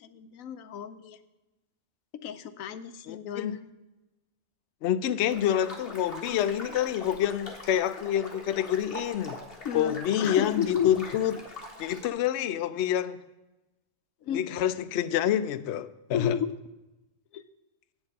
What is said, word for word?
Dan dibilang nggak hobi ya. Tapi kayak suka aja sih mungkin jualan. mungkin kayak jualan tuh hobi yang ini kali, hobi yang kayak aku yang aku kategoriin, hmm. hobi yang dituntut gitu kali, hobi yang hmm. di, harus dikerjain gitu.